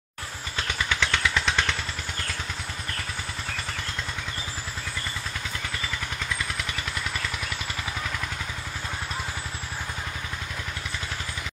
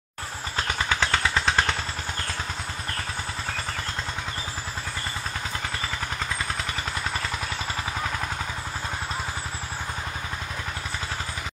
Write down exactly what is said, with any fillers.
(no speech)